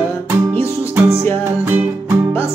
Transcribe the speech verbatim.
insustancial.